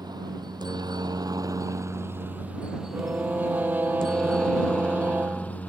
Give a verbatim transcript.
(no speech)